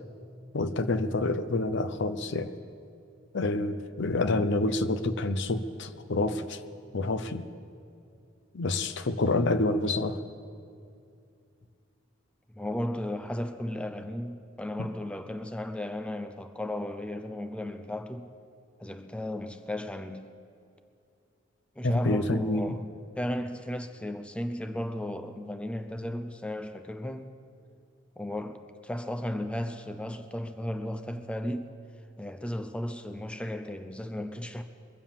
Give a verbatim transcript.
واتجه لطريق ربنا لا خالص يعني. آه، أدهم النابلسي برضه كان صوت خرافي خرافي. بس صوت في القرآن أجمل بصراحة. ما هو برضه حذف كل أغانيه، وأنا برضه لو كان مثلا عندي أغاني متهكرة وهي أغاني موجودة من بتاعته حذفتها ومسكتهاش عندي. مش عارف هي برضه. فاهمني. في أغاني كتير، في ناس كتير ممثلين كتير برضه مغنيين اعتزلوا بس أنا مش فاكرهم. وبرضه كنت بحسب أصلا إن بهاء بهاء سلطان في الفترة اللي هو اختفى فيها دي اعتزل خالص ومش راجع تاني، بالذات إنه ما كانش